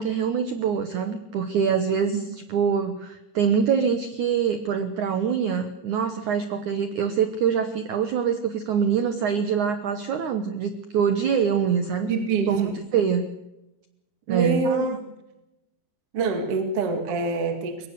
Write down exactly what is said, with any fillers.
que é realmente boa, sabe? Porque às vezes, tipo, tem muita gente que, por exemplo, pra unha, nossa, faz de qualquer jeito. Eu sei porque eu já fiz. A última vez que eu fiz com a menina, eu saí de lá quase chorando, de que eu odiei a unha, sabe? De Ficou muito piercing. feia. É. Meu. Não, então, é, tem que